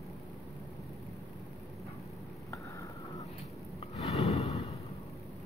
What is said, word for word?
(no speech)